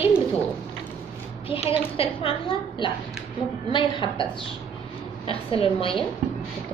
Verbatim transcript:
بتوعه في حاجه مختلفه عنها؟ لا، ما يحبسش. هغسل الميه